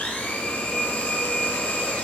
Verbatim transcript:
(no speech)